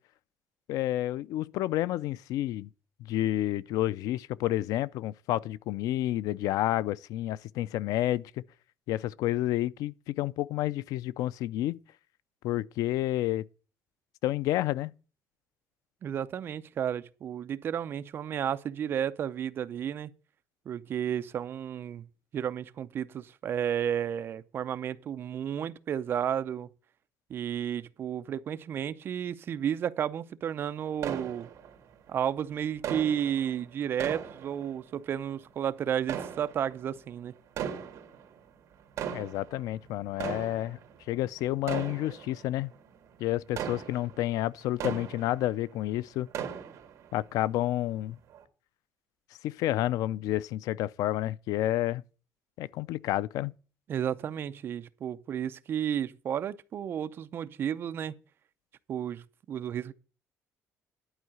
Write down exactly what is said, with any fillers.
É, os problemas em si de, de logística, por exemplo, com falta de comida, de água, assim, assistência médica e essas coisas aí que fica um pouco mais difícil de conseguir porque estão em guerra, né? Exatamente, cara. Tipo, literalmente uma ameaça direta à vida ali, né? Porque são geralmente conflitos é, com armamento muito pesado e, tipo, frequentemente civis acabam se tornando alvos meio que diretos ou sofrendo os colaterais desses ataques, assim, né? Exatamente, mano. É, chega a ser uma injustiça, né? E as pessoas que não têm absolutamente nada a ver com isso acabam se ferrando, vamos dizer assim, de certa forma, né? Que é, é complicado, cara. Exatamente, e, tipo, por isso que, fora, tipo, outros motivos, né? Tipo, o do risco